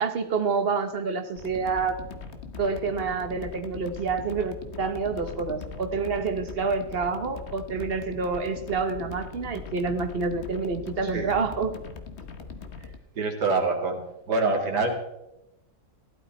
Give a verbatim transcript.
así como va avanzando la sociedad, todo el tema de la tecnología, siempre me da miedo dos cosas, o terminar siendo esclavo del trabajo, o terminar siendo esclavo de una máquina y que las máquinas me terminen quitando sí. el trabajo. Tienes toda la razón. Bueno, al final,